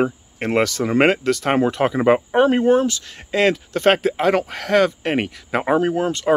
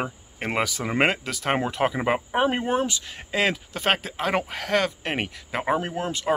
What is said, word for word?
in less than a minute. This time we're talking about army worms and the fact that I don't have any. Now, army worms are